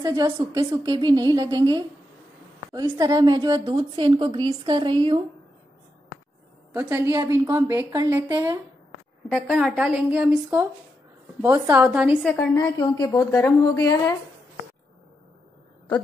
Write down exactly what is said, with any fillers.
से जो है सूखे सूखे भी नहीं लगेंगे। तो इस तरह मैं जो है दूध से इनको ग्रीस कर रही हूँ। तो चलिए अब इनको हम बेक कर लेते हैं। ढक्कन हटा लेंगे हम इसको। बहुत सावधानी से करना है क्योंकि बहुत गर्म हो गया है।